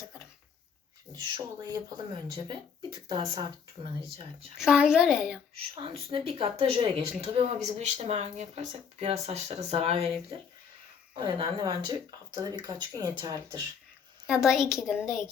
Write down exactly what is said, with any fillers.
takarım. Şimdi şu olayı yapalım önce bir. Bir tık daha sabit durmanı rica edeceğim. Şu an jöleyle. Şu an üstüne bir kat da jöle geçtim. Tabii ama biz bu işlemi her gün yaparsak biraz saçlara zarar verebilir. O nedenle bence haftada birkaç gün yeterlidir. Ya da iki günde iki.